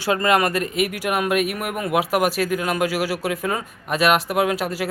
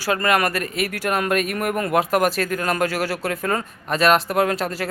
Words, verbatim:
Short মেরে আমাদের এই দুইটা নাম্বারে ইমো এবং হোয়াটসঅ্যাপ আছে, এই দুইটা নাম্বার যোগাযোগ করে ফেলুন। আর যারা আসতে পারবেন চাঁদনী